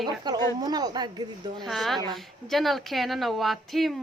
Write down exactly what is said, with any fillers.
markale oo munal dhaag gadi doona janalkeenana waa team